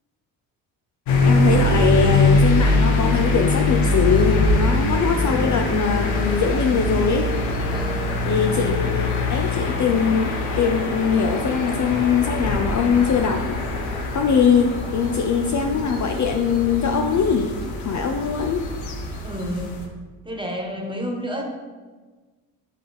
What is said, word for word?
Em thấy dạo này ờ, trên mạng nó có mấy quyển sách lịch sử nó hot hot sau cái đợt mà diễu binh vừa rồi ấy, thì chị đấy chị tìm tìm hiểu xem xem sách nào mà ông chưa đọc, không thì, thì chị xem mà gọi điện cho ông ấy hỏi ông luôn. Ừ. Thế để mấy hôm nữa